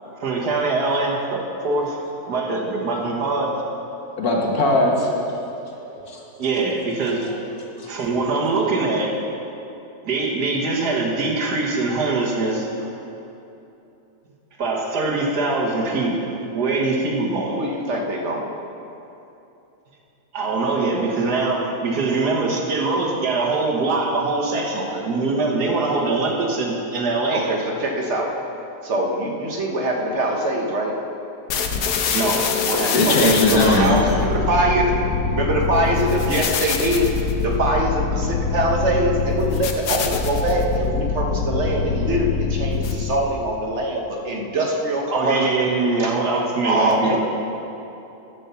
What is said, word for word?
From the county, Alan, force about the about the pods. About the pods. Yeah, because from what I'm looking at, they they just had a decrease in homelessness by thirty thousand people. Where are these people going? Where you think they going? I don't know yet, because now, because remember, Skid Row's got a whole block, a whole section. Remember, they want to hold the Olympics in, in L A. Okay, so check this out. So, you, you see what happened in Palisades, right? No. What happened? Okay. The fires, remember the fires in the, yes, they did. The fires in Pacific Palisades, they wouldn't let the owners go back and repurpose the land. They literally changed the zoning on the land for industrial. Oh, yeah, yeah, yeah, yeah. I'm familiar.